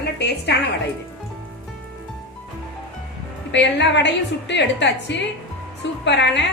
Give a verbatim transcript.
நல்ல டேஸ்டான வடை இது. இப்ப எல்லா வடையும் சுட்டு எடுத்தாச்சு. சூப்பரான